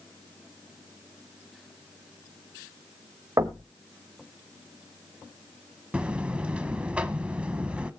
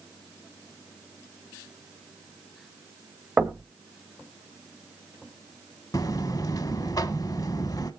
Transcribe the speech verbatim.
(no speech)